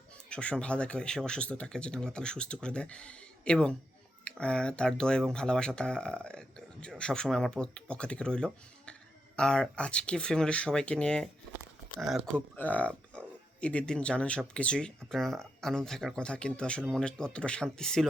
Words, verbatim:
সবসময় ভালো থাকে, সে অসুস্থ থাকে যেন আল্লাহ তাআলা সুস্থ করে দেয়, এবং তার দোয়া এবং ভালোবাসা তা সবসময় আমার পক্ষ থেকে রইল। আর আজকে ফ্যামিলির সবাইকে নিয়ে খুব ঈদের দিন জানেন সব কিছুই আপনারা আনন্দ থাকার কথা, কিন্তু আসলে মনে অতটা শান্তি ছিল